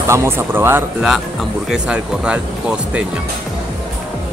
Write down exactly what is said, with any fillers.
Vamos a probar la hamburguesa del Corral costeña.